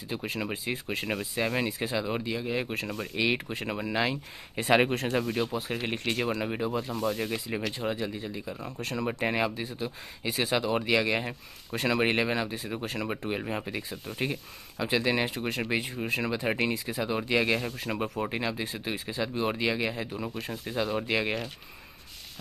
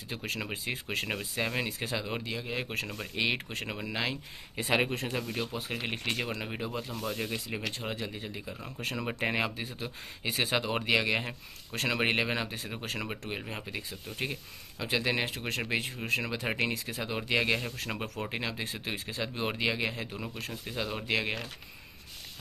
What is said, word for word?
तो question number six, question number seven इसके साथ और दिया गया है, question number eight, question number nine, ये सारे क्वेश्चन आप वीडियो पॉज करके लिख लीजिए वरना वीडियो बहुत लंबा हो जाएगा, इसलिए मैं थोड़ा जल्दी जल्दी कर रहा हूँ। क्वेश्चन नंबर टेन है आप देख सकते हो, इसके साथ और दिया गया है। क्वेश्चन नंबर इलेवन आप देख सकते हो, क्वेश्चन नंबर ट्वेल्व यहाँ पे देख सकते हो, ठीक है। अब चलते हैं next question page, question number thirteen इसके साथ और दिया गया है, क्वेश्चन नंबर फोर्टीन आप देख सकते हो, इसके साथ भी और दिया गया है, दोनों क्वेश्चन के साथ और दिया गया है।